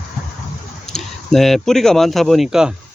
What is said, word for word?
네, 뿌리가 많다 보니까